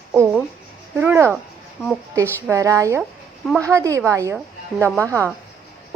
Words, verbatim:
ओम ऋण मुक्तेश्वराय महादेवाय नमः।